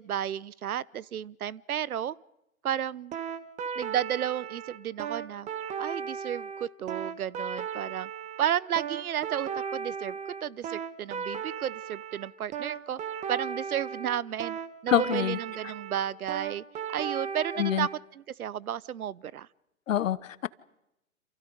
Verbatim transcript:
buying siya at the same time. Pero parang nagdadalawang isip din ako na, "Ay deserve ko 'to," gano'n. Parang parang laging yung nasa utak ko, "Deserve ko 'to, deserve 'to ng baby ko, deserve 'to ng partner ko." Parang deserve namin na bumili Okey. ng gano'ng bagay, ayun. Pero Ayan. natatakot din kasi ako baka sumobra. Oo.